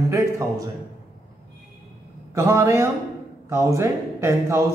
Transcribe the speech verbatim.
Hundred thousand. कहाँ आ रहे हैं हम? Thousand, ten thousand